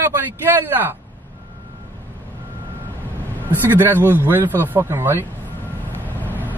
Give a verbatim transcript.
Para la izquierda. This nigga deadass was waiting for the fucking light.